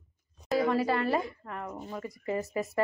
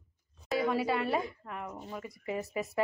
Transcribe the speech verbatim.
हनीटा आनले आ मोर किसी face face